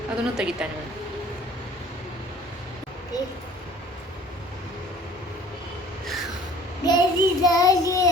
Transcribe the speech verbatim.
ಅದನ್ನು ತೆಗಿತಾನೆ ಇವನು.